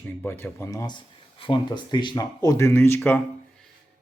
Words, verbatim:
Батя Панас. Фантастична одиничка.